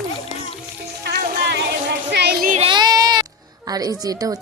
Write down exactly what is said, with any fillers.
আর এই যে এটা